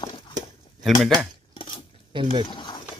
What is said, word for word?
helmet है helmet